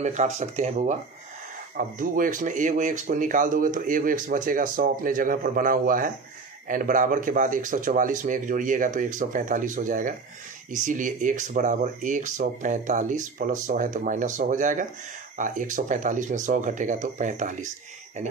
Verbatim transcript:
में काट सकते हैं बउआ। अब दो गो एक्स में एगो एक्स को निकाल दोगे तो एगो एक्स बचेगा, सौ अपने जगह पर बना हुआ है एंड बराबर के बाद एक सौ चौवालीस में एक जोड़िएगा तो एक सौ पैंतालीस हो जाएगा। इसीलिए एक्स बराबर एक सौ पैंतालीस प्लस सौ है तो माइनस सौ हो जाएगा, और एक सौ पैंतालीस में सौ घटेगा तो पैंतालीस, यानी